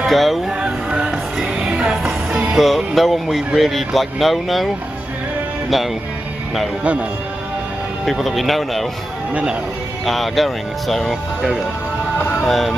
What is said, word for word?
go, but no one we really like know know. No, no, no, no. People that we know know, no, no, are going. So go go. Um,